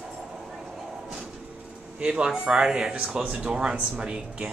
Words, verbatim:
Hey, Black Friday, I just closed the door on somebody again.